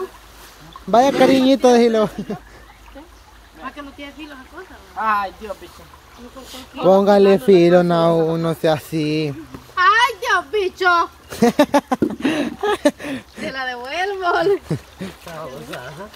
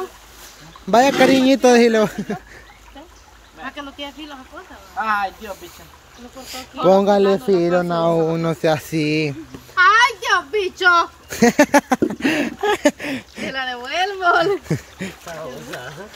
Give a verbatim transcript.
Vaya cariñito, dilo. ¿A que no tiene filo esa cosa? Ay, Dios, bicho. Póngale filo, no, no sea así. Ay, Dios, bicho. Te la devuelvo.